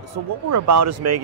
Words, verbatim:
So what we're about is making